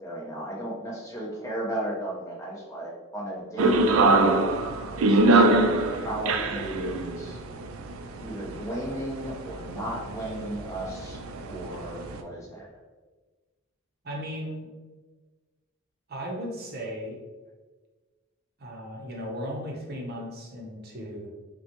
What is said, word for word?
you know, I don't necessarily care about our government. I just want on a daily basis, how is either blaming or not blaming us, or what is that? I mean, I would say, uh, you know, we're only three months into